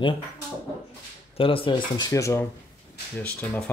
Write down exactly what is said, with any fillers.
Nie? Teraz to ja jestem świeżo jeszcze na